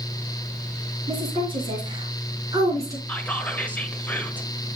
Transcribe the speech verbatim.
Missus Spencer says, oh, Mister I got a missing fruit.